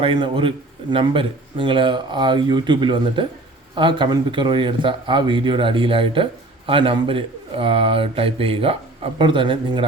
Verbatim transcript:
പറയുന്ന ഒരു നമ്പർ നിങ്ങൾ ആ യൂട്യൂബിൽ വന്നിട്ട് ആ കമൻറ്റ് പിക്കർ വഴി എടുത്ത ആ വീഡിയോയുടെ അടിയിലായിട്ട് ആ നമ്പർ ടൈപ്പ് ചെയ്യുക. അപ്പോൾ തന്നെ നിങ്ങളുടെ